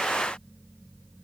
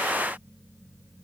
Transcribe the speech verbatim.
(no speech)